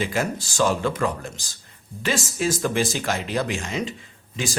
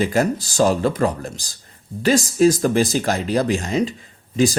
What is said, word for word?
they can solve the problems. This is the basic idea behind decentralized